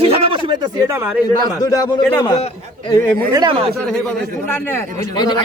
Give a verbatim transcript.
সাদা বসে পাইতাছি এটা মার এটা মার এটা মার এটা মার